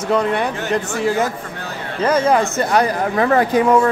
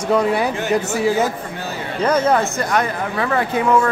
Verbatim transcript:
How's it going, man? Good, Good to see you again. Yeah, yeah. I, I remember I came over